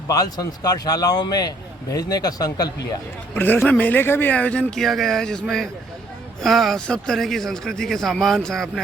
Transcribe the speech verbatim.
बाल संस्कार शालाओं में भेजने का संकल्प लिया। प्रदर्शन मेले का भी आयोजन किया गया है जिसमें सब तरह की संस्कृति के सामान अपने